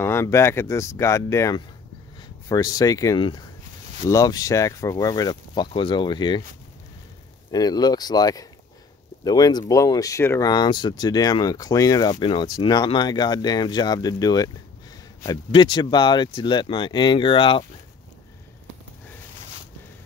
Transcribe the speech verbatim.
I'm back at this goddamn forsaken love shack for whoever the fuck was over here. And it looks like the wind's blowing shit around, so today I'm gonna clean it up. You know, it's not my goddamn job to do it. I bitch about it to let my anger out.